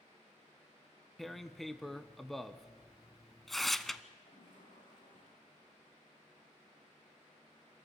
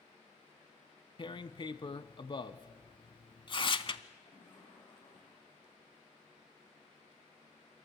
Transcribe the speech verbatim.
Tearing paper above.